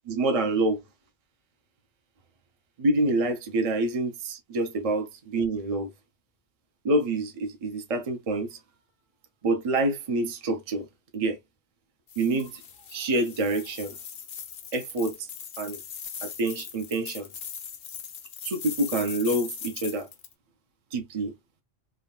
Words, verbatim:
is more than love. Building a life together isn't just about being in love. Love is, is, is the starting point, but life needs structure. Yeah. You need shared direction, effort, and attention, intention. Two people can love each other deeply